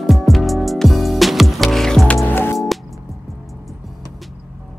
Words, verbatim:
(no speech)